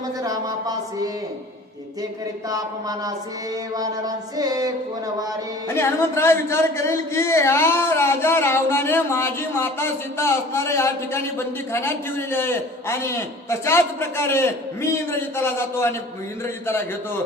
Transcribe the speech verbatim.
मज रामापासे तेथे करिता अपमानासे वानरांचे कोण वारे. आणि हनुमंतराय विचार करेल की या राजा रावणाने माझी माता सीता असणाऱ्या या ठिकाणी बंदीखान्यात ठेवलेली आहे आणि तशाच प्रकारे मी इंद्रजिताला जातो आणि इंद्रजिताला घेतो.